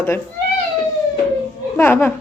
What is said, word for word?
Baba.